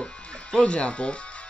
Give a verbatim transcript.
For example,